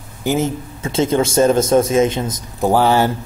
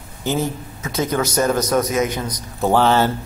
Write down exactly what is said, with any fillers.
any particular set of associations, the line,